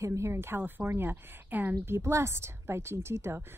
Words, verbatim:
him here in California and be blessed by Qingqito.